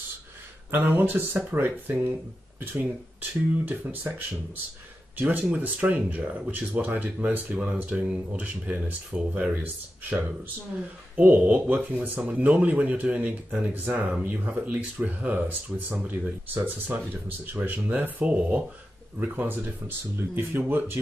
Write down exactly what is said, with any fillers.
And I want to separate thing between two different sections. Duetting with a stranger, which is what I did mostly when I was doing audition pianist for various shows, mm. or working with someone. Normally when you're doing an exam, you have at least rehearsed with somebody, that, so it's a slightly different situation, therefore requires a different solution. Mm. If you're